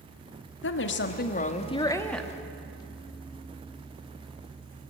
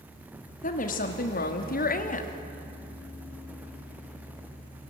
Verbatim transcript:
Then there's something wrong with your aunt.